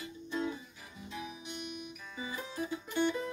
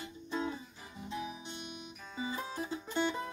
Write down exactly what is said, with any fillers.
(no speech)